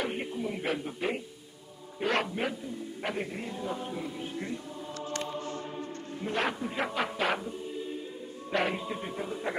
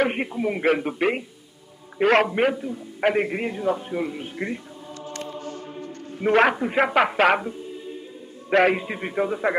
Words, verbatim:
Hoje, comungando bem, eu aumento a alegria de nosso Senhor Jesus Cristo no ato já passado da instituição da Sagrada